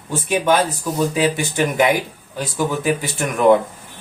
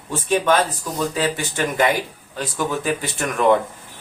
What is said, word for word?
उसके बाद इसको बोलते हैं पिस्टन गाइड और इसको बोलते हैं पिस्टन रॉड।